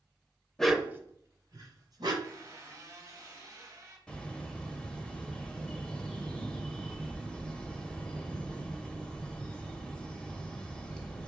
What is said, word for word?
(no speech)